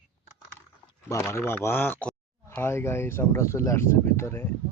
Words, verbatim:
বাবারে বাবা। Hi guys, আমরা চলে আসছি ভিতরে।